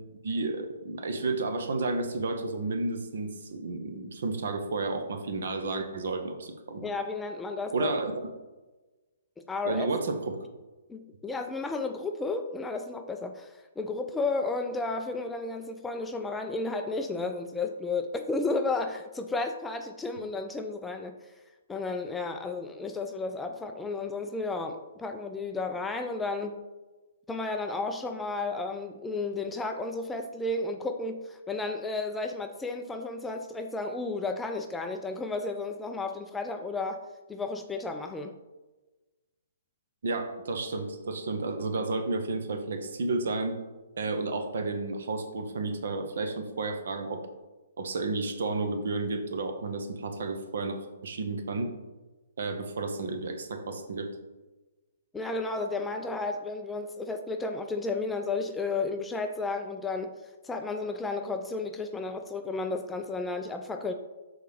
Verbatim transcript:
Die, ich würde aber schon sagen, dass die Leute so mindestens fünf Tage vorher auch mal final sagen sollten, ob sie kommen. Ja, wie nennt man das? Oder eine WhatsApp-Gruppe. Ja, also wir machen eine Gruppe, genau, das ist noch besser. Eine Gruppe und da fügen wir dann die ganzen Freunde schon mal rein, ihn halt nicht, ne? Sonst wäre es blöd. So war Surprise Party Tim und dann Tim so rein. Ne? Und dann, ja, also nicht, dass wir das abpacken und ansonsten, ja, packen wir die da rein und dann können wir ja dann auch schon mal ähm, den Tag und so festlegen und gucken, wenn dann, äh, sag ich mal, zehn von fünfundzwanzig direkt sagen, uh, da kann ich gar nicht, dann können wir es ja sonst nochmal auf den Freitag oder die Woche später machen. Ja, das stimmt, das stimmt. Also da sollten wir auf jeden Fall flexibel sein äh, und auch bei dem Hausbootvermieter vielleicht schon vorher fragen, ob ob es da irgendwie Stornogebühren gibt oder ob man das ein paar Tage vorher noch verschieben kann, äh, bevor das dann irgendwie extra Kosten gibt. Ja, genau, also der meinte halt, wenn wir uns festgelegt haben auf den Termin, dann soll ich äh, ihm Bescheid sagen und dann zahlt man so eine kleine Kaution, die kriegt man dann auch zurück, wenn man das Ganze dann da nicht abfackelt.